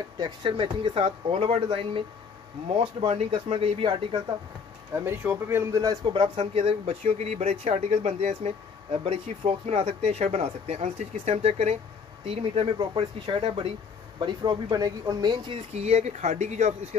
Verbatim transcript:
Texture matching के साथ all over design में। मोस्ट डिमांडिंग कस्टमर का ये भी आर्टिकल था। मेरी शॉप पे भी अल्हम्दुलिल्लाह इसको बड़ा पसंद किया था। बच्चियों के लिए बड़े अच्छे आर्टिकल बनते हैं, इसमें बड़ी अच्छी फ्रॉक्स बना सकते हैं, शर्ट बना सकते हैं। अनस्टिच किस टाइम चेक करें, तीन मीटर में प्रॉपर इसकी शर्ट है, बड़ी बड़ी फ्रॉक भी बनेगी। और मेन चीज़ इसकी ये है कि खादी की जो इसके